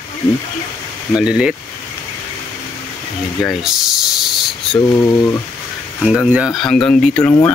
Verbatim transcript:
Hmm? Malilit. Ayan guys. So hanggang hanggang dito lang muna.